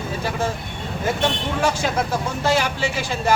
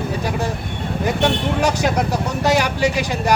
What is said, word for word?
त्याच्याकडं एकदम दुर्लक्ष करतं. कोणताही ॲप्लिकेशन द्या